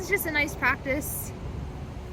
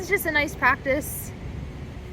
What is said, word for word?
It's just a nice practice